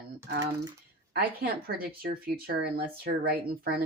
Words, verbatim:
Um, I can't predict your future unless you're right in front of